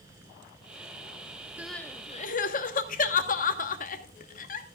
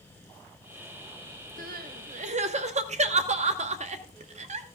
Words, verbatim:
(no speech)